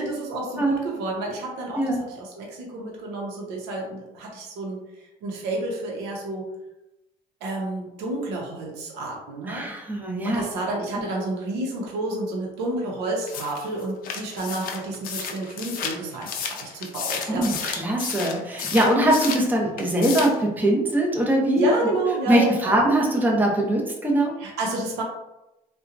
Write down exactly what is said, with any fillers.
Das ist auch so gut geworden, weil ich habe dann auch das Ja. hatte ich aus Mexiko mitgenommen, so deshalb hatte ich so 'n 'n Faible für eher so, ähm, dunkle Holzarten, ne? Ah, Und ja. das sah dann ich hatte dann so 'n riesengroßen so 'ne dunkle Holztafel und die stand dann vor diesem das sah einfach echt super aus, Oh, ja. klasse. Ja, und hast du das dann selber bepinselt oder wie? Ja, genau, ja. Welche Farben hast du dann da benutzt genau? Also, das war